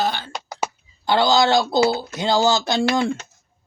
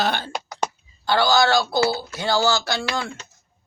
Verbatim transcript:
araw-araw ko hinawakan yun.